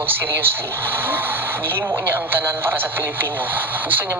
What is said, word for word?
seriously. Gihimo niya ang tanan para sa Pilipino. Gusto niya